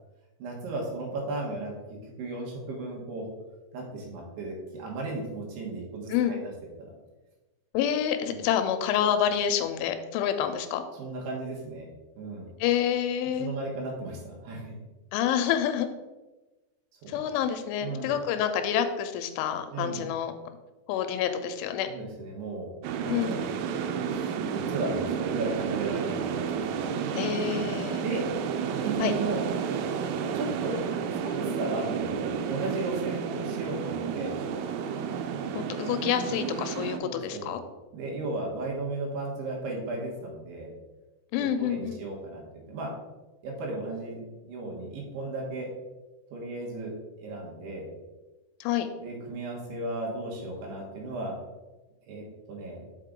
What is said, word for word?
夏はそのパターンがなんか結局よんしょくぶんこうなってしまって、きあまりに気持ちいいんでいっこずつ買いうん。足してったら。ええ、じゃじゃあもうカラーバリエーションで揃えたんですか？そんな感じですね。うん。いつのええ。間にかなってました。はい。ああ。そうそう。なんですね。すごうん。くなんかリラックスした感じうん。のコーディネートですよね。そうですね、もううん。実はもうそれぐらい始められてるんで。ええ。で、結はい。局もうちょっと寒さがあるので、同じ路線にしようと思ってほんと動きやすいとかそういうことですか？そう。で、要はワイドめのパンツがやっぱりいっぱい出てたので、で、うん、ふどれにんうん。しようかなって言って、まあ、やっぱり同じようにいっぽんだけとりあえず選んではい。で、組み合わせはどうしようかなっていうのは、えっとね